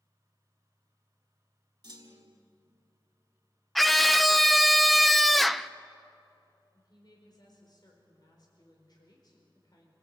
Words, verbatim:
He may possess a certain masculine trait, the kind